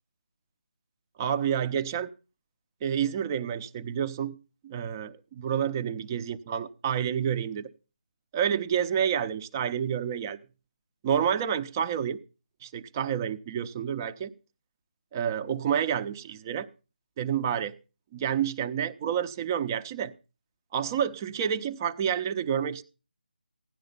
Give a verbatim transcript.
Abi ya geçen e, İzmir'deyim ben işte biliyorsun. E, buraları dedim bir gezeyim falan. Ailemi göreyim dedim. Öyle bir gezmeye geldim işte ailemi görmeye geldim. Normalde ben Kütahyalıyım. İşte Kütahyalıyım biliyorsundur belki. E, okumaya geldim işte İzmir'e. Dedim bari gelmişken de buraları seviyorum gerçi de. Aslında Türkiye'deki farklı yerleri de görmek istedim.